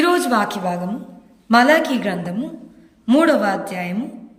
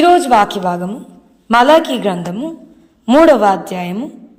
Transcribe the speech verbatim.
ఈరోజు వాక్య భాగము మలాకీ గ్రంథము మూడవ అధ్యాయము